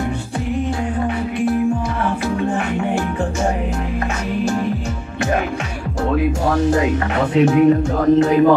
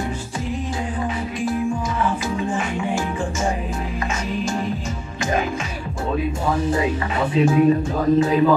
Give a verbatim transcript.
भोलि भन्दै बसे दिन गन्दैमा